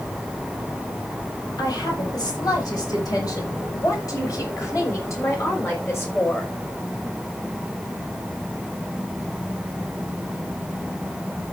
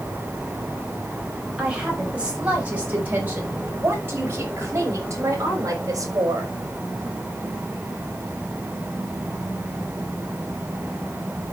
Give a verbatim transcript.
I haven't the slightest intention. What do you keep clinging to my arm like this for?